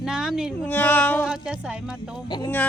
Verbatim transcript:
น้ำนี่เราจะใส่มาต้ม